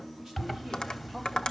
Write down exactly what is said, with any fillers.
We should be here. Okay.